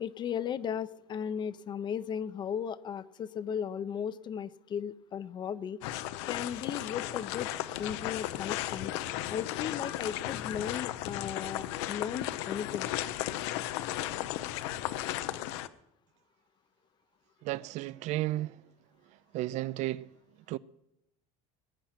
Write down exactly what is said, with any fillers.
It really does, and it's amazing how accessible almost my skill or hobby can be with a good internet connection. I feel like I could learn uh, learn anything. That's the dream, isn't it? To